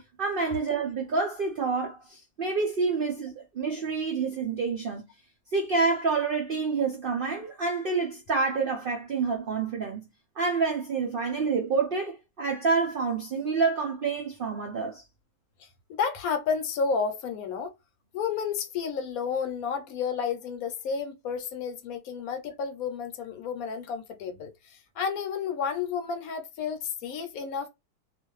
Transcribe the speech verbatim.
a manager because she thought maybe she mis- misread his intentions. She kept tolerating his comments until it started affecting her confidence. And when she finally reported, H R found similar complaints from others. That happens so often, you know. Women feel alone, not realizing the same person is making multiple women, some women uncomfortable. And even one woman had felt safe enough